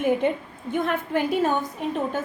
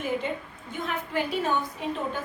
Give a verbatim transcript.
related. You have twenty nerves in total